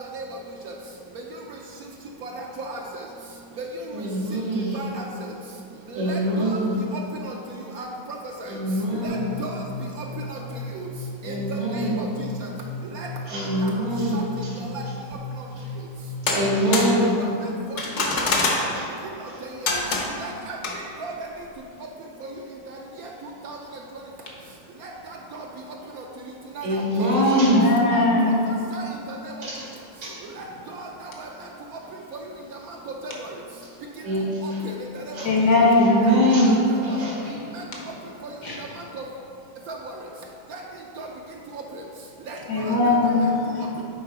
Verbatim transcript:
In the name of Jesus, may you receive supernatural access. May you receive divine access. Let doors be open unto you. I prophesy. Let doors be open unto you. In the name of Jesus, let doors shut in your life be open unto you. Amen.